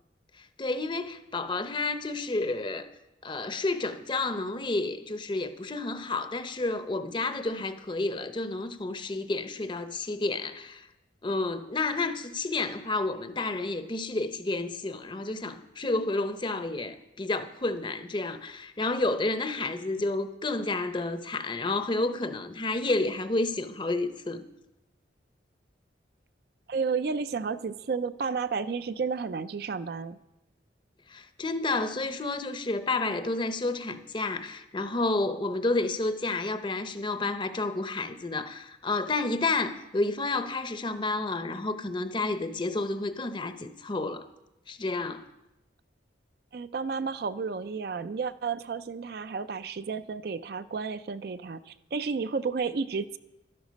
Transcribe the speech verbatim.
对，因为宝宝他就是呃睡整觉能力就是也不是很好，但是我们家的就还可以了，就能从十一点睡到七点。嗯，那那七点的话，我们大人也必须得七点醒，然后就想睡个回笼觉也比较困难，这样。然后有的人的孩子就更加的惨，然后很有可能他夜里还会醒好几次。哎呦，夜里醒好几次，那爸妈白天是真的很难去上班。真的，所以说就是爸爸也都在休产假，然后我们都得休假，要不然是没有办法照顾孩子的。呃，但一旦有一方要开始上班了，然后可能家里的节奏就会更加紧凑了，是这样。哎，当妈妈好不容易啊，你要要操心他，还要把时间分给他，关爱分给他，但是你会不会一直